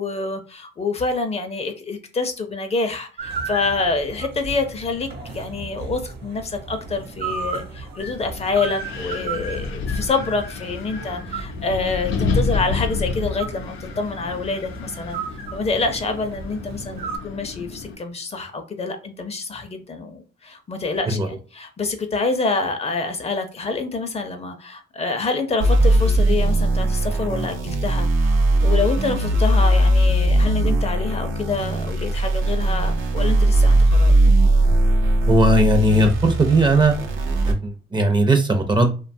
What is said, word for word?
و وفعلًا يعني اج اجتزته بنجاح، فالحتّة ديّة تخلّيك يعني واثق من نَفْسك أكتر في ردود أفعالك، وفي صبرك في إن أنت آآ تنتظر على حاجة زي كده لغاية لمّا تطمن على ولادك مثلًا، فما تقلقش أبدًا إن أنت مثلًا تكون ماشي في سكة مش صح أو كده، لأ أنت ماشي صح جدًا و وما تقلقش حلو يعني. أوي. بس كنت عايزة أ أسألك، هل أنت مثلًا لمّا آآ هل أنت رفضت الفرصة ديّة مثلًا بتاعة السفر والّا أجلتها؟ ولو أنت رفضتها يعني هل ندمت عليها أو كده أو لقيت حاجة غيرها والّا أنت لسه عند قرارك؟ هو يعني هي الفرصة دي أنا م يعني لسه متردد